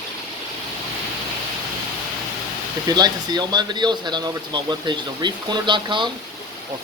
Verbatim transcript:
If you'd like to see all my videos, head on over to my webpage, the reef corner dot com.